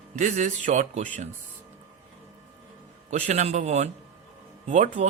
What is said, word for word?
This is short questions. Question number one. What was